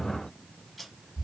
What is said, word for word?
(no speech)